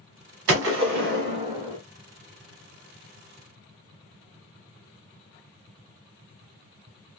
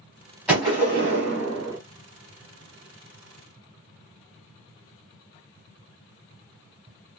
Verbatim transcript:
(no speech)